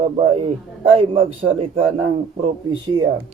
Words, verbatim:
babae ay magsalita ng propesya.